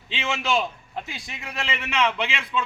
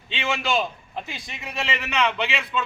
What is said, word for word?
ಈ ಒಂದು ಅತಿ ಶೀಘ್ರದಲ್ಲೇ ಇದನ್ನ ಬಗೆಹರಿಸ್ಕೊಡ್ಬೇಕು.